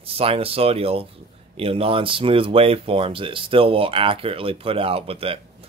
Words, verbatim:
sinusoidal, you know, non-smooth waveforms, it still will accurately put out what the